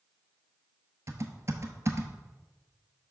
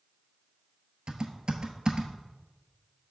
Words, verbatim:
(no speech)